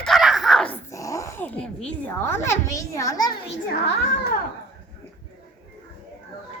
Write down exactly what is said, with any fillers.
Televizyon, televizyon, televizyon.